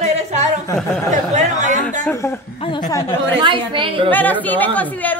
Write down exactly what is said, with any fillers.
regresaron, se fueron, allá están. Ay, no saben. Pero sí me considero